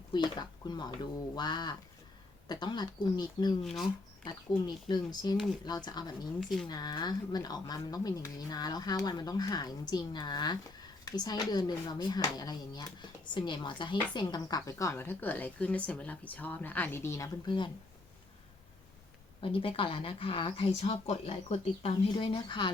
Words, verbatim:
คุยกับคุณหมอดูว่าแต่ต้องรัดกุมนิดนึงเนาะรัดกุมนิดนึงเช่นเราจะเอาแบบนี้จริงๆนะมันออกมามันต้องเป็นอย่างนี้นะแล้วห้าวันมันต้องหายจริงๆนะไม่ใช่เดือนหนึ่งเราไม่หายอะไรอย่างเงี้ยส่วนใหญ่หมอจะให้เซ็นกำกับไว้ก่อนว่าถ้าเกิดอะไรขึ้นจะเซ็นเป็นรับผิดชอบนะอ่านดีๆนะเพื่อนๆวันนี้ไปก่อนแล้วนะคะใครชอบกดไลค์กดติดตามให้ด้วยนะคะ